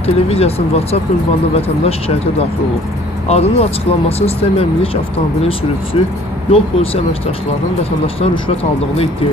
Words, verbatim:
Televiziyasının WhatsApp ünvanlı vətəndaş şikayətə daxil olub. Adının açıqlanmasını istəməyən minik avtomobilin sürücüsü yol polisi əməkdaşlarının vətəndaşdan rüşvət aldığını iddia edir.